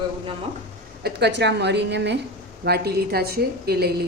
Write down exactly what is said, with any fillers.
નમક અધકચરા મરીને મેં વાટી લીધા છે, એ લઈ લીધા.